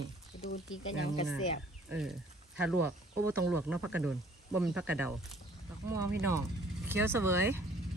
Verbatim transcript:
ดูดีก็ยังกระเสียบเออถ้าลวกโอ้บ่ต้องลวกเนาะผักกระโดนบ่มันผักกระเดาดอกม่วงพี่น้องเคี้ยวเสวย